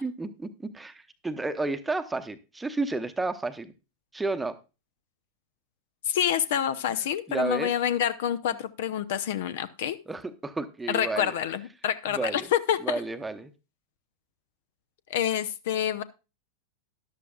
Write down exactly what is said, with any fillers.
Oye, estaba fácil. Sé sincero, estaba fácil. ¿Sí o no? Sí, estaba fácil, pero ¿Ya me voy a ves? vengar con cuatro preguntas en una, ¿ok? Ok, vale. Recuérdalo, recuérdalo. Vale, vale, vale. Este,